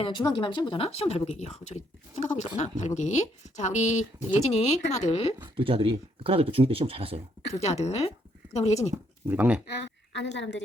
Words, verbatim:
중간 기말 시험보잖아. 시험 달보기. 이야, 저리 생각하고 있었구나. 달보기. 자, 우리 예진이 큰아들. 둘째 아들이 큰아들도 중이 때 시험 잘 봤어요. 둘째 아들. 그다음 우리 예진이. 우리 막내. 아, 아는 사람들이.